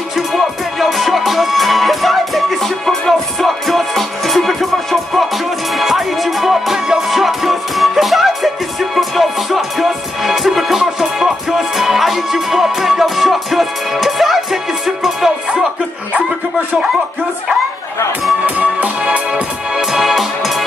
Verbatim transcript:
You up in your truckers, cause I ain't take this shit from no suckers. Stupid commercial fuckers. I eat you up in your truckers, cause I ain't take this shit from no suckers. Stupid commercial fuckers. I eat you up in your truckers, cause I ain't take this shit from no suckers. Stupid commercial fuckers.